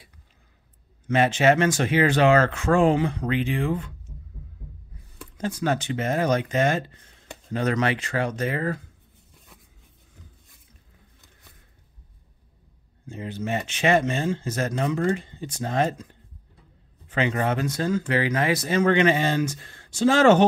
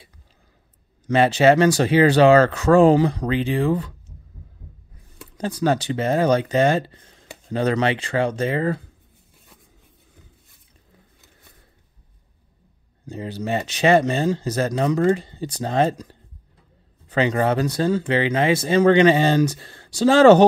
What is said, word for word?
Matt Chapman. So here's our Chrome redo. That's not too bad. I like that. Another Mike Trout there. There's Matt Chapman. Is that numbered? It's not. Frank Robinson. Very nice. And we're going to end. So not a whole